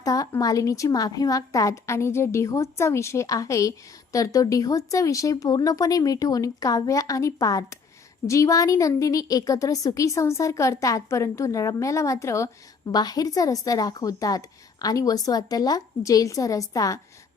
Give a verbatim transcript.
आता मालिनीची माफी मागतात आणि जे डिहोजचा विषय आहे तर तो डिहोजचा विषय पूर्णपणे मिटवून काव्या आणि पार्थ, जीवा आणि नंदिनी एकत्र सुखी संसार करतात. परंतु रम्याला मात्र बाहेरचा रस्ता दाखवतात आणि वसु आत्याला जेलचा रस्ता.